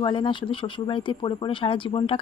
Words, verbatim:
বলে না শুধু শ্বশুরবাড়িতে পড়ে পড়ে সারা জীবনটা